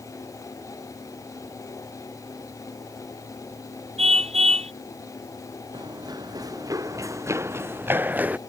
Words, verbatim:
(no speech)